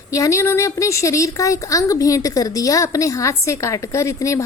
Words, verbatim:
यानी उन्होंने अपने शरीर का एक अंग भेंट कर दिया, अपने हाथ से काटकर। इतने